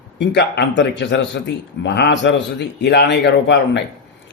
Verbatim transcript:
ఇంకా అంతరిక్ష సరస్వతి, మహాసరస్వతి ఇలా అనేక రూపాలు ఉన్నాయి.